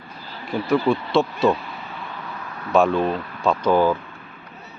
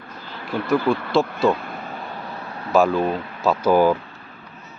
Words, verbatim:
কিন্তু উত্তপ্ত বালু পাথর